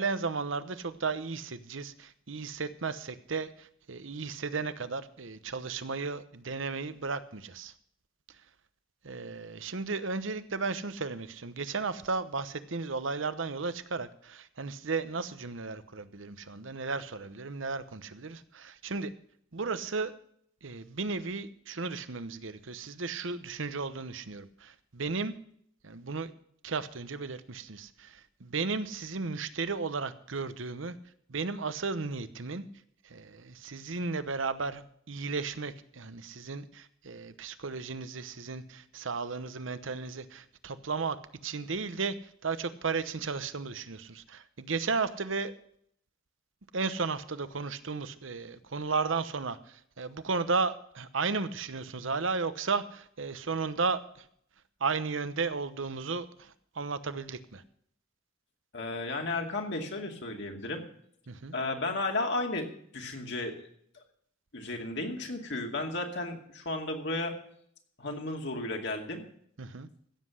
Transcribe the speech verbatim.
İlerleyen zamanlarda çok daha iyi hissedeceğiz. İyi hissetmezsek de e, iyi hissedene kadar e, çalışmayı, denemeyi bırakmayacağız. E, şimdi öncelikle ben şunu söylemek istiyorum. Geçen hafta bahsettiğiniz olaylardan yola çıkarak yani size nasıl cümleler kurabilirim şu anda, neler sorabilirim, neler konuşabiliriz. Şimdi burası e, bir nevi şunu düşünmemiz gerekiyor. Sizde şu düşünce olduğunu düşünüyorum. Benim, yani bunu iki hafta önce belirtmiştiniz. Benim sizi müşteri olarak gördüğümü, benim asıl niyetimin e, sizinle beraber iyileşmek, yani sizin e, psikolojinizi, sizin sağlığınızı, mentalinizi toplamak için değil de daha çok para için çalıştığımı düşünüyorsunuz. E, geçen hafta ve en son haftada konuştuğumuz e, konulardan sonra e, bu konuda aynı mı düşünüyorsunuz hala, yoksa e, sonunda aynı yönde olduğumuzu anlatabildik mi? Ee, yani Erkan Bey şöyle söyleyebilirim. Hı hı. Ee, ben hala aynı düşünce üzerindeyim. Çünkü ben zaten şu anda buraya hanımın zoruyla geldim. Hı hı.